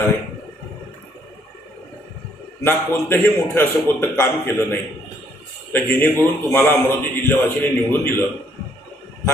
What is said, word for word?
ना कोणतंही मोठं असं कोणतं काम केलं नाही तर जेणेकरून तुम्हाला अमरावती जिल्ह्यावासीने निवडून दिलं.